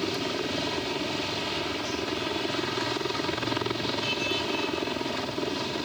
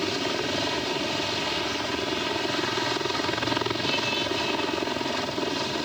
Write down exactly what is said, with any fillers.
(no speech)